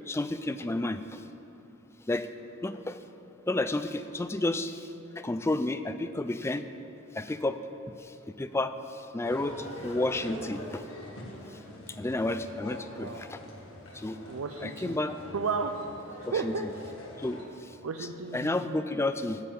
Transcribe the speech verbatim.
something came to my mind. Like, not, not like something came, something just controlled me. I picked up the pen, I picked up the paper, and I wrote Washington. And then I went, I went to pray. So I came back, Washington. So I now broke it out to